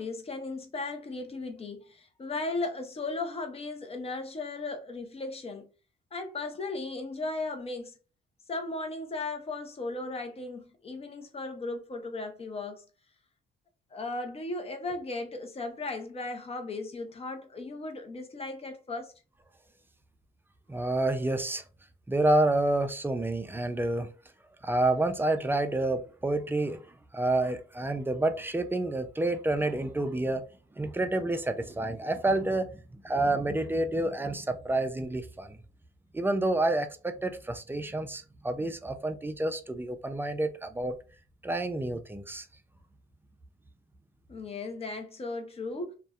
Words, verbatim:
hobbies can inspire creativity, while uh, solo hobbies nurture reflection. I personally enjoy a mix. Some mornings are for solo writing, evenings for group photography walks. Uh, do you ever get surprised by hobbies you thought you would dislike at first? Uh, yes, there are uh, so many, and uh, uh, once I tried uh, poetry, uh, and but shaping uh, clay turned into be uh, incredibly satisfying. I felt uh, uh, meditative and surprisingly fun. Even though I expected frustrations, hobbies often teach us to be open-minded about trying new things. Yes, that's so true.